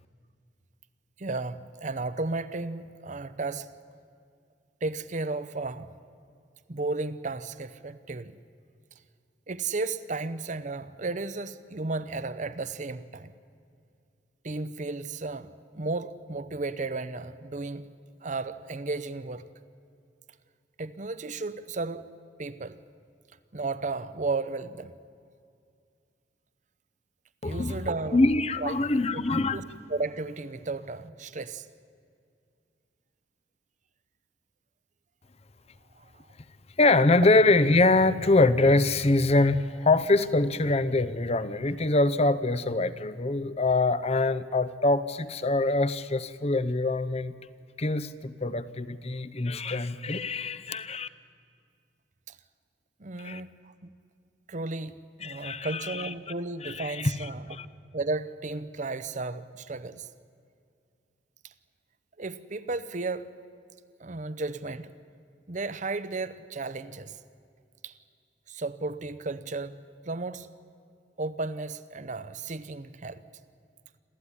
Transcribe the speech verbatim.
Yeah, and automating uh, task takes care of uh, boring tasks effectively. It saves times and uh, reduces human error at the same time. Team feels uh, more motivated when uh, doing or engaging work. Technology should serve people, not uh, overwhelm them. Used uh, properly, it improves productivity without uh, stress. Yeah, another area to address is um, office culture and the environment. It is also a plays a vital role, uh, and a toxic or a stressful environment kills the productivity instantly. Mm, truly, uh, culture truly defines uh, whether team thrives or struggles. If people fear uh, judgment, they hide their challenges. Supportive culture promotes openness and uh, seeking help.